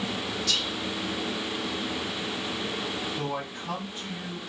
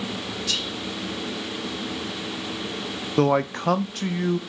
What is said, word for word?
So I come to you